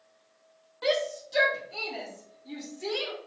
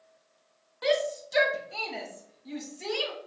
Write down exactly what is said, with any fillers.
Mister Penis, you seem